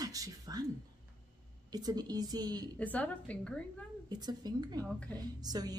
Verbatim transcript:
actually fun. It's an easy... Is that a fingering then? It's a fingering. Oh, okay. So you